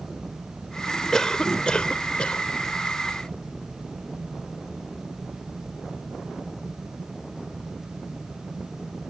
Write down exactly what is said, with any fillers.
(no speech)